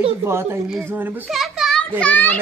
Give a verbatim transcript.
Volta aí nos ônibus.